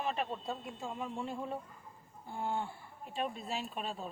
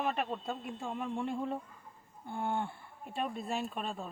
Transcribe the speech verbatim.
জামাটা করতাম, কিন্তু আমার মনে হলো এটাও ডিজাইন করা দরকার।